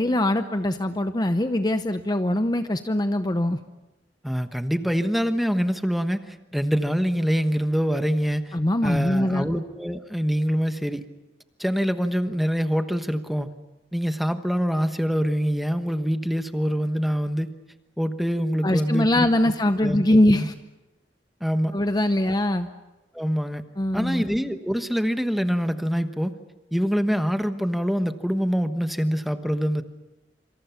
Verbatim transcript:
கடையில ஆர்டர் பண்ற சாப்பாடுக்கும் நெறைய வித்தியாசம் இருக்குல்ல. உடம்புமே கஷ்டம் தாங்க படும். ஆ கண்டிப்பா. இருந்தாலுமே அவங்க என்ன சொல்லுவாங்க, ரெண்டு நாள் நீங்களே எங்கிருந்தோ வரீங்க. ஆமாமா. ஆ உண்மதான். அவளுக்கும் நீங்களுமே சரி, சென்னையில கொஞ்சம் நெறைய ஹோட்டல்ஸ் இருக்கும். நீங்க சாப்பிடலான்னு ஒரு ஆசையோட வருவீங்க. ஏன் உங்களுக்கு வீட்லயே சோறு வந்து நான் வந்து போட்டு உங்களுக்கு வந்து வருஷமெல்லாம் குடுத்து அதானே சாப்பிட்டுட்டு இருக்கீங்க. ஆமா. அப்படிதான் இல்லையா? ஆமாங்க. ஆனா ம். இது ஒரு சில வீடுகள்ல என்ன நடக்குதுன்னா, இப்போ இவங்களுமே ஆர்டர் பண்ணாலும் அந்த குடும்பமா ஒண்ணு சேர்ந்து சாப்பிடுறது அந்த